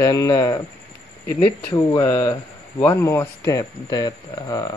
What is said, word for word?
then uh, it need to uh, one more step that uh,